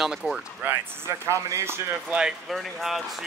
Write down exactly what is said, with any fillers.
on the court. Right. This is a combination of like learning how to